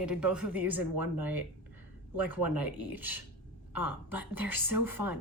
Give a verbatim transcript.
I did both of these in one night, like one night each. Uh, but they're so fun.